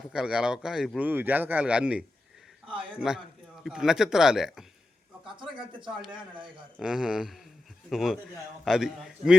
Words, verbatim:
జాతకాలు కలవక ఇప్పుడు జాతకాలు అన్నీ ఇప్పుడు నక్షత్రాలే అది మీ